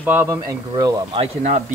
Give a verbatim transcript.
bob them and grill them. I cannot beat